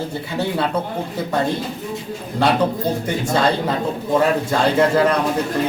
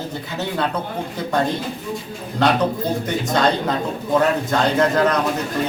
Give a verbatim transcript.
যেখানেই নাটক করতে পারি, নাটক করতে চাই, নাটক করার জায়গা যারা আমাদের তৈরি